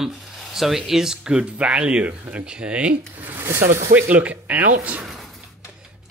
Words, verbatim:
So it is good value, okay? Let's have a quick look out.